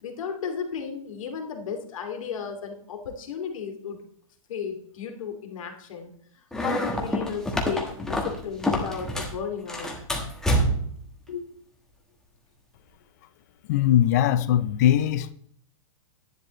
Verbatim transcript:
Without discipline, even the best ideas and opportunities would fade due to inaction. How can believers stay disciplined without burning out? Mm, yeah, so they